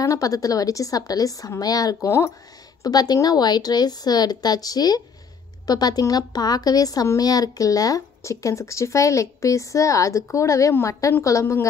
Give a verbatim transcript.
ஆன பதத்தில் வடித்து சாப்பிட்டாலே செம்மையாக இருக்கும். இப்போ பார்த்திங்கன்னா ஒயிட் ரைஸ் எடுத்தாச்சு. இப்போ பார்த்திங்கன்னா பார்க்கவே செம்மையாக இருக்குல்ல. Chicken sixty five leg piece, அது கூடவே மட்டன் குழம்புங்க.